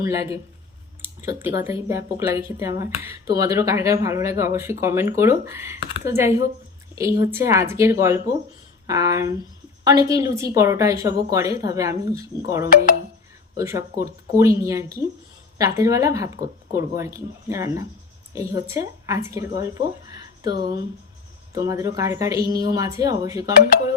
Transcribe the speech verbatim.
লাগে, সত্যি কথাই ব্যাপক লাগে খেতে আমার। তোমাদেরও কার কার ভালো লাগে অবশ্যই কমেন্ট করো। তো যাই হোক, এই হচ্ছে আজকের গল্প। আর অনেকেই লুচি পরোটা এসবও করে, তবে আমি গরমে ওইসব করিনি আর কি। রাতের বেলা ভাত করবো আর কি রান্না। এই হচ্ছে আজকের গল্প। তো তোমাদেরও কার কার এই নিয়ম আছে অবশ্যই কমেন্ট করো।